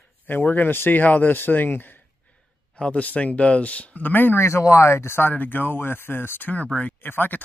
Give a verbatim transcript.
and we're going to see how this thing how this thing does. The main reason why I decided to go with this tuner brake, if I could